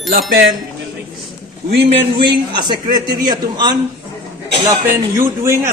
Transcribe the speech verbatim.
Lapen Women Wing a Secretariat um an, Lapen Youth Wing